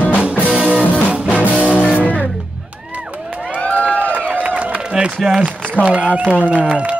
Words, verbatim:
Thanks, guys. It's called iPhone. Uh